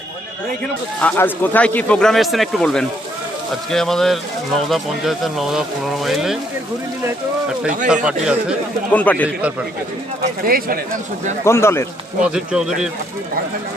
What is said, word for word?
আজ কোথায় কি প্রোগ্রাম এসেছেন একটু বলবেন? আজকে আমাদের নওদা পঞ্চায়েতের নওদা পনেরো মাইলে একটা ইফতার পার্টি আছে। কোন পার্টি? ইফতার পার্টি কোন দলের? অধীর চৌধুরীর